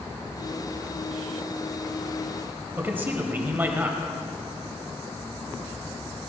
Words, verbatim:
But conceivably he might not.